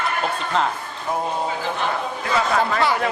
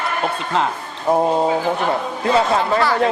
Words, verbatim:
หกสิบห้าโอ้หกสิบห้าถือว่าผ่านมา